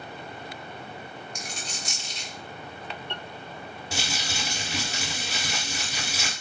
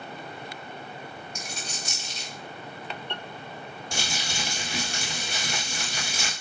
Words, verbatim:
(no speech)